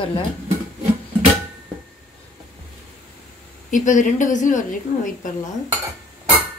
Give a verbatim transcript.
வரல. இப்போ இது ரெண்டு விசில் வரலைக்கும் வெயிட் பண்ணலாம்.